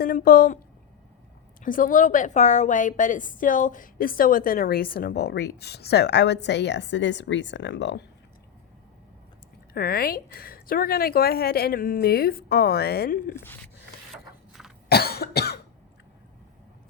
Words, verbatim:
reasonable. It's a little bit far away, but it's still it's still within a reasonable reach. So I would say yes, it is reasonable. All right, so we're going to go ahead and move on.